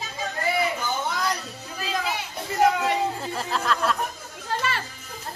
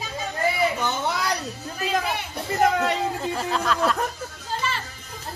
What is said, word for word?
Bawal! Hindi na kainin dito yung